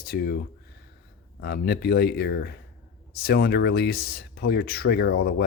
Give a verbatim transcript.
to uh, manipulate your cylinder release, pull your trigger all the way